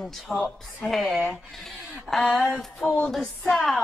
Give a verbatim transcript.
tops here uh, for the south.